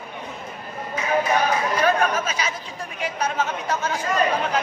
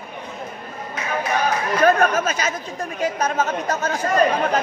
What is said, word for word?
Doon, huwag ka masyado dumikit para makabitaw ka ng support.